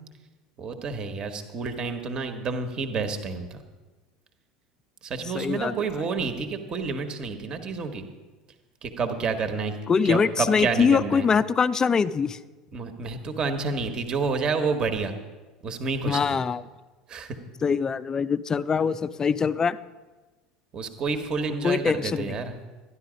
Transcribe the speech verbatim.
वो तो है यार, स्कूल टाइम तो ना एकदम ही बेस्ट टाइम था। सच में सही उसमें ना बात है कोई वो भाई। नहीं थी कि कोई लिमिट्स नहीं थी ना चीज़ों की, कि कब क्या करना है, कोई क्या लिमिट्स कब नहीं क्या नहीं थी और करना कोई है। महत्वाकांक्षा नहीं थी। म- महत्वाकांक्षा नहीं थी, जो हो जाए वो बढ़िया, उसमें ही खुश रहो। हाँ सही बात है भाई, जो चल रहा है वो सब सही चल रहा है। उसको ही फुल कोई एंजॉय करते टेंशन थे नहीं। यार।